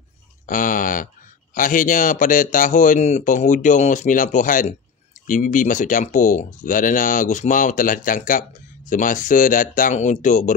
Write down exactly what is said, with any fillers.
Ha, akhirnya pada tahun penghujung sembilan puluhan, P B B masuk campur. Zardana Gusmao telah ditangkap semasa datang untuk ber